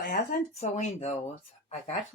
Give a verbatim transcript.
As I'm sewing those, I got to